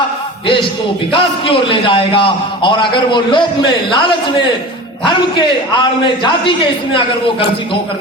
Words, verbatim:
देश को विकास की ओर ले जाएगा। और अगर वो लोभ में, लालच में, धर्म के आड़ में, जाति के इसमें अगर वो ग्रसित होकर